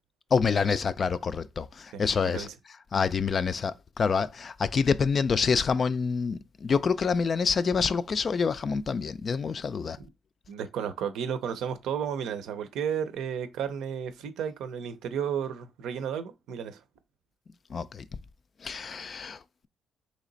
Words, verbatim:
O milanesa, claro, correcto. Sí, Eso es. entonces, Allí milanesa. Claro, a- aquí dependiendo si es jamón. Yo creo que la milanesa lleva solo queso o lleva jamón también. Yo tengo esa duda. desconozco. Aquí lo conocemos todo como milanesa. Cualquier eh, carne frita y con el interior relleno de algo, milanesa. Ok.